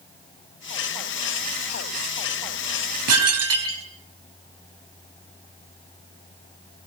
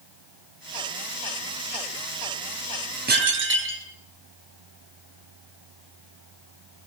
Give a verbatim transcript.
(no speech)